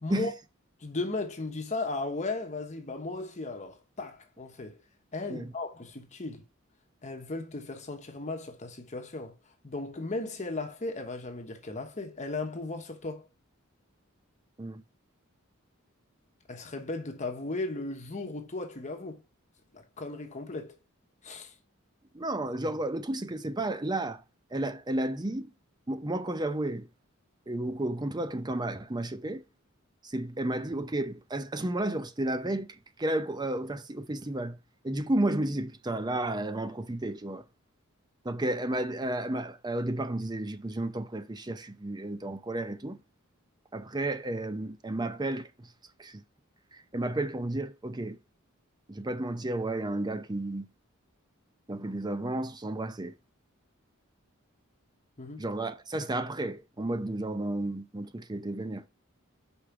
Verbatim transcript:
Moi, demain, tu me dis ça, ah ouais, vas-y, bah moi aussi alors. Tac, on fait. Elles, Mm. non, plus subtil. Elles veulent te faire sentir mal sur ta situation. Donc, même si elle l'a fait, elle va jamais dire qu'elle a fait. Elle a un pouvoir sur toi. Mm. Elle serait bête de t'avouer le jour où toi, tu lui avoues. C'est la connerie complète. Non, genre, le truc, c'est que c'est pas là. Elle a, elle a dit, moi, quand j'ai avoué, et au, au contraire, quand elle m'a m'a chopé, c'est, elle m'a dit, ok, à, à ce moment-là, genre, c'était la veille qu'elle allait au, euh, au festi- au festival. Et du coup, moi, je me disais, putain, là, elle va en profiter, tu vois. Donc, elle, elle m'a, elle m'a- euh, au départ, elle me disait, j'ai besoin de temps pour réfléchir, je suis plus- elle était en colère et tout. Après, euh, elle m'appelle, elle m'appelle pour me dire, ok, je vais pas te mentir, ouais, il y a un gars qui m'a fait des avances, on s'est embrassé. Mhm. Genre là, ça c'était après, en mode de genre dans mon truc qui était vénère.